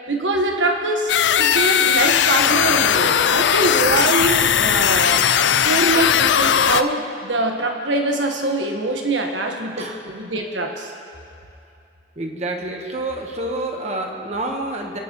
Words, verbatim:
Because the truck is like particle. How the truck drivers are so emotionally attached with, the, with their trucks. Exactly. So, so uh, now that